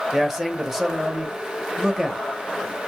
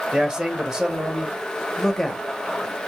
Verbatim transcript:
They are saying to the Southern Army, look out.